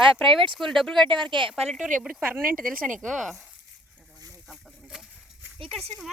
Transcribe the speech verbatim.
Private school డబ్బులు కట్టే వరకే. పల్లెటూరు ఎప్పటికి పర్మనెంట్ తెలుసా నీకు? ఇక్కడ